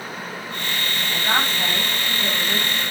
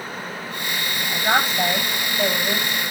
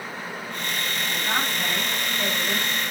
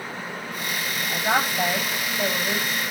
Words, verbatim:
I got that.